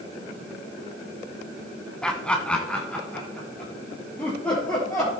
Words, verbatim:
(no speech)